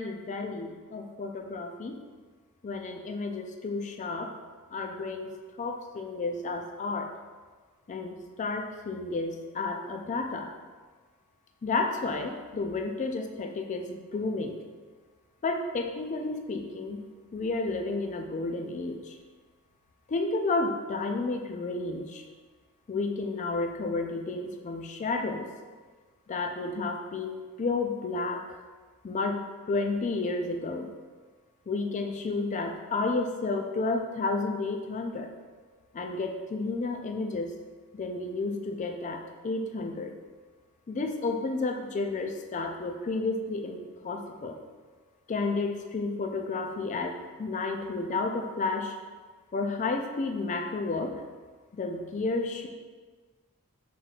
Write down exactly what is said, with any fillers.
value of photography. When an image is too sharp, our brain stops seeing it as art and starts seeing it as a data. That's why the vintage aesthetic is booming. But technically speaking, we are living in a golden age. Think about dynamic range. We can now recover details from shadows that would have been pure black mud twenty years ago. We can shoot at I S O twelve thousand eight hundred and get cleaner images than we used to get at eight hundred. This opens up genres that were previously impossible. Candid street photography at night without a flash, or high-speed macro work. The gear sh-